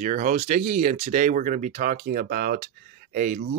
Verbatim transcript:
Your host, Iggy, and today we're going to be talking about a